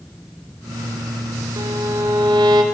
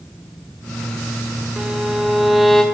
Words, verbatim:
(no speech)